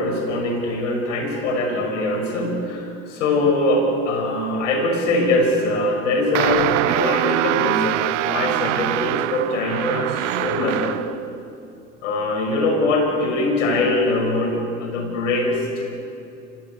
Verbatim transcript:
responding to you, and thanks for that lovely answer. So, uh, I would say yes, uh, there is a point of view my certain age from childhood struggle. Uh, you know what? During childhood, the breast